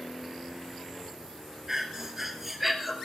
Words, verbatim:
(no speech)